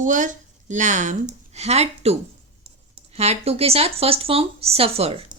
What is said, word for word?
poor lamb had to, had to के साथ first form सफ़र,